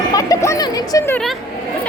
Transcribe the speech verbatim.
పట్టుకోండి నిల్చుందురా